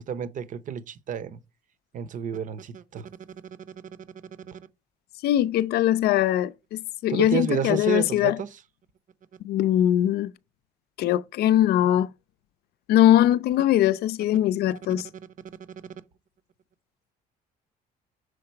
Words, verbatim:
justamente creo que lechita en, en su biberoncito. Sí, ¿qué tal? O sea, es- ¿Tú no yo tienes siento que videos ha de así haber de tus sido, gatos? mm, creo que no. No, no tengo videos así de mis gatos.